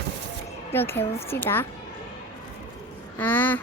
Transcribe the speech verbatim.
이렇게 해봅시다. 아